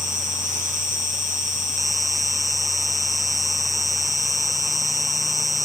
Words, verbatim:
(no speech)